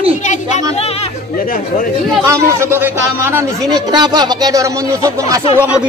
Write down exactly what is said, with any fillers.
Kamu sebagai keamanan di sini kenapa pakai ada orang menyusup mengasih uang lebih